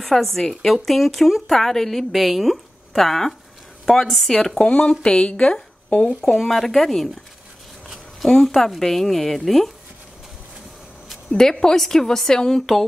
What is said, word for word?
fazer? Eu tenho que untar ele bem, tá? Pode ser com manteiga ou com margarina. Unta bem ele. Depois que você untou